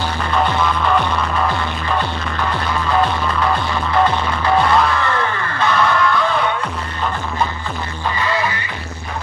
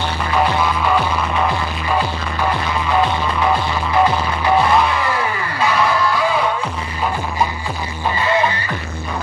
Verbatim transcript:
(no speech)